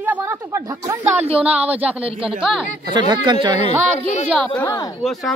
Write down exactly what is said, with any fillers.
या बना तो ढक्कन डाल दियो ना आवाज जाकर लड़कन का। अच्छा ढक्कन चाहिए। हाँ गिर जा।